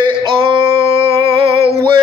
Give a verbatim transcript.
always